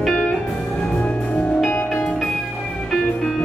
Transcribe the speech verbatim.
(no speech)